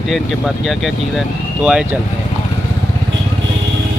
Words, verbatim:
इनके पास क्या क्या चीज़ें हैं, तो आए चलते हैं।